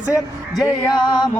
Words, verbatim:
జయ